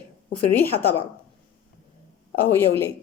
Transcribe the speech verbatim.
وفي الريحة طبعا اهو يا ولاد.